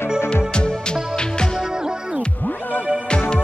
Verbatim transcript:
(no speech)